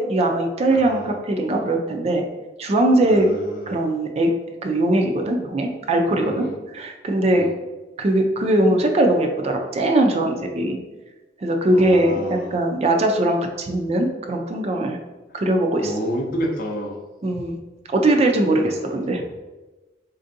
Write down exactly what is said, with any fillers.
이게 아마 이탈리안 칵테일인가 그럴 텐데 주황색 그런 액 그 용액이거든. 용액 알코올이거든. 근데 그 그게 너무 색깔이 너무 예쁘더라고. 쨍한 주황색이. 그래서 그게 약간 야자수랑 같이 있는 그런 풍경을 그려보고 있어. 오, 이쁘겠다. 음 어떻게 될지 모르겠어 근데.